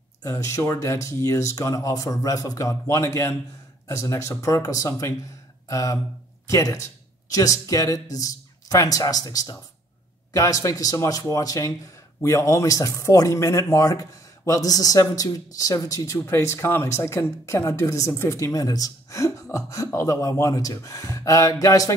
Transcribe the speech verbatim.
uh, sure that he is going to offer Wrath of God one again as an extra perk or something, um, get it. Just get it. It's fantastic stuff. Guys, thank you so much for watching. We are almost at forty minute mark. Well, this is seventy-two page comics. I can cannot do this in fifty minutes, although I wanted to. Uh, guys, thank